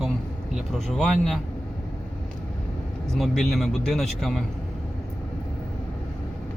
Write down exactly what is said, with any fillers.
для проживання з мобільними будиночками.